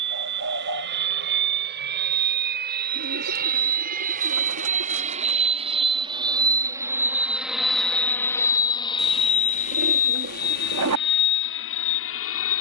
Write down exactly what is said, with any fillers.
(no speech)